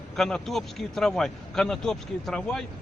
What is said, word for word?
Конотопский трамвай. Конотопский трамвай